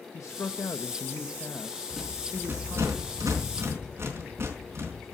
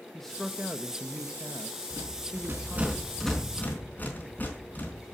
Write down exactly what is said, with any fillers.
He struck out as a new tab. Two times.